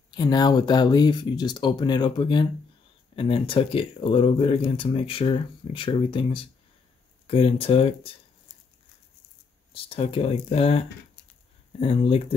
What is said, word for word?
And now with that leaf, you just open it up again and then tuck it a little bit again to make sure, make sure everything's good and tucked. Just tuck it like that and then lick this.